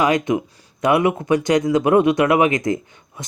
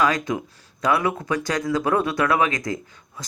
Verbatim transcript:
ಆಯಿತು. ತಾಲೂಕು ಪಂಚಾಯತಿಯಿಂದ ಬರೋದು ತಡವಾಗೈತಿ. ಹೊಸ